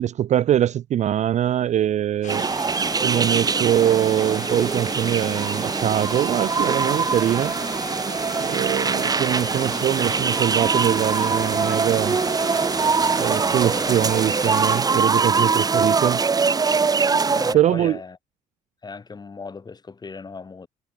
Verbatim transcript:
le scoperte della settimana e, e mi ha messo un po' di canzoni a, a caso. Ah, sì, era molto carina. E se non sono solo me lo sono salvato nella mia nuova eh, collezione, diciamo, per le canzoni preferite. Però Poi vol- è, è anche un modo per scoprire nuova musica.